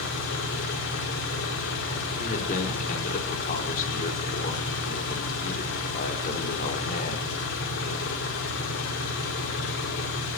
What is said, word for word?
He had been a candidate for Congress the year before and had been defeated by W L N A.